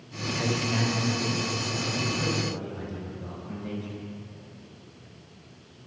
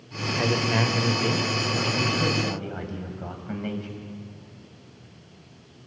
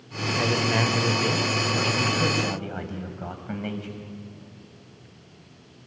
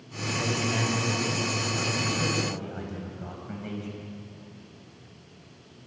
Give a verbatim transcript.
I was massively thinking, if you could draw the idea of God from nature.